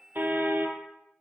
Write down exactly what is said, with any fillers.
(no speech)